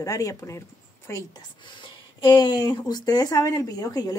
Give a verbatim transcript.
y a poner feitas. Eh, ustedes saben el video que yo les